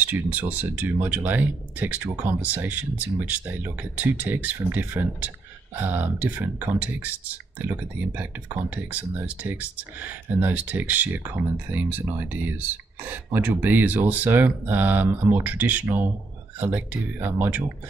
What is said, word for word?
Students also do Module A, textual conversations, in which they look at two texts from different um, different contexts. They look at the impact of context on those texts, and those texts share common themes and ideas. Module B is also um, a more traditional elective uh, module